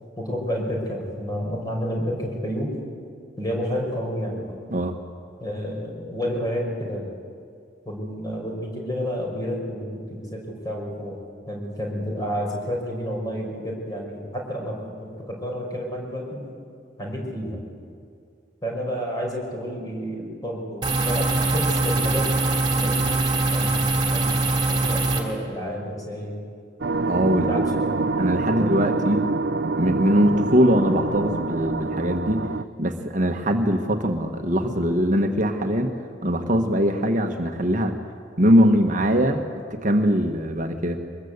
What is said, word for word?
مضروب بقى البركه، كنا نطلع عندنا البركه في الفيوم اللي هي بحيره قارون يعني. اه آه، والريان كده، وال- والبيجي لنا بقى أبيات والتلبيسات وبتاع و- كانت كانت بتبقى ذكريات جميلة والله بجد يعني. حتى لما افتكرتها وأنا بتكلم معاك دلوقتي حنيت ليها. فأنا بقى عايزك تقول لي برضه قصص المدارس في العالم ازاي هقول لك. بتلعب. انا لحد دلوقتي من من الطفوله وانا بحتفظ بال- بالحاجات دي. بس انا لحد الفتره اللحظه اللي انا فيها حاليا انا بحتفظ باي حاجه عشان اخليها ميموري معايا تكمل بعد كده.